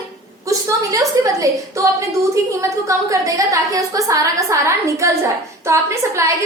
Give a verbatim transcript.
कुछ तो मिले उसके बदले, तो अपने दूध की कीमत को कम कर देगा ताकि उसको सारा का सारा निकल जाए। तो आपने सप्लाई